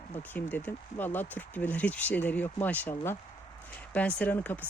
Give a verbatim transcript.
bakayım dedim. Vallahi turp gibiler, hiçbir şeyleri yok maşallah. Ben Sera'nın kapısını